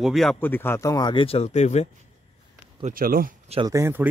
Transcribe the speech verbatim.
वो भी आपको दिखाता हूँ आगे चलते हुए। तो चलो चलते हैं थोड़ी